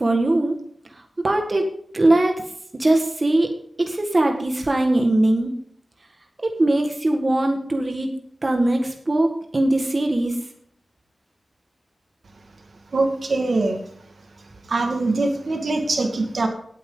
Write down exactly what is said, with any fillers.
for you, but it let's just say it's a satisfying ending. It makes you want to read the next book in the series. Okay, I will definitely check it out.